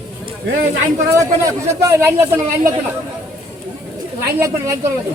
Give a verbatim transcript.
Line করা লাগবে না, লাইন লাগবে না, লাইন লাগবে না, লাইন লাগবে না, লাইন করা লাগবে।